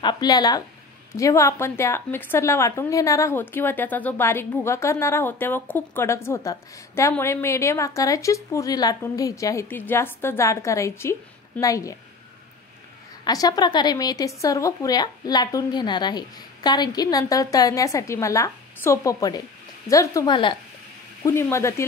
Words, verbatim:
आपल्याला जेव्हा आपण त्या मिक्सरला वाटून घेणार आहोत किंवा त्याचा जो बारीक भुगा करणार आहोत तेव्हा खूप कडक होतात। त्यामुळे मीडियम आकाराचीच पुरी लाटून घ्यायची आहे, ती जास्त जाड करायची नाहीये। अशा प्रकारे मी इथे सर्व पुऱ्या लाटून घेणार आहे, कारण की नंतर तळण्यासाठी मला सोपं पडेल। जर तुम्हाला कुणी मदतीला